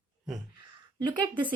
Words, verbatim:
Hmm. Look at this